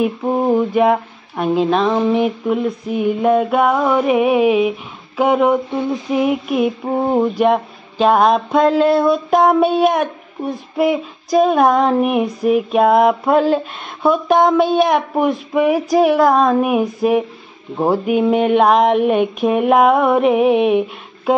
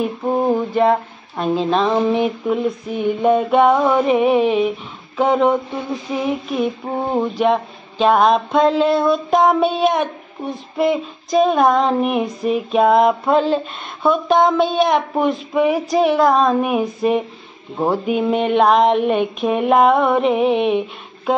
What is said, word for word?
पूजा। अंगना में तुलसी लगाओ रे, करो तुलसी की पूजा। क्या फल होता मैया पुष्प चढ़ाने से, क्या फल होता मैया पुष्प चढ़ाने से। गोदी में लाल खिलाओ रे,